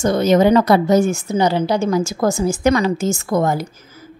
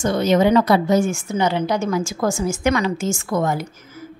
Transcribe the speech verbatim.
So ఎవరైనా ఒక advise ఇస్తున్నారంటే అది మంచి కోసం ఇస్తే మనం తీసుకోవాలి.